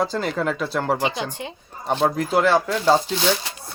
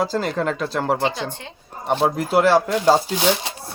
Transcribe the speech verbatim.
পাচ্ছেন, এখানে একটা চেম্বার পাচ্ছেন। আবার ভিতরে আপনি ডাস্টি ব্যাগ